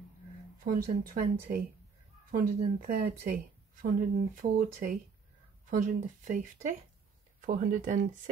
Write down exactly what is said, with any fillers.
four hundred twenty, four hundred thirty, four hundred forty, four hundred fifty, four hundred sixty.